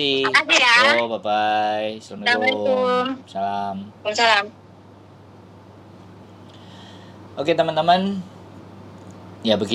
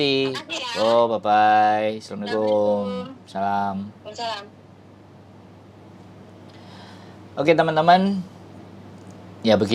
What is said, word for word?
Makasih ya. Oh, bye-bye. Assalamualaikum. Salam. Waalaikumsalam. Oke, teman-teman. Ya, begini.